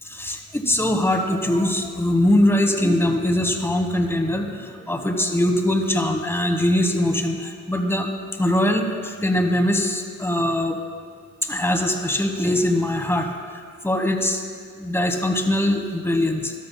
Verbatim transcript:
It's so hard to choose. Uh, Moonrise Kingdom is a strong contender of its youthful charm and genius emotion, but the Royal Tenebremis uh, has a special place in my heart for its dysfunctional brilliance.